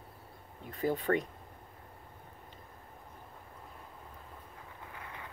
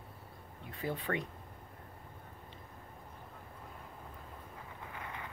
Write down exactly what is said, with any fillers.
you feel free.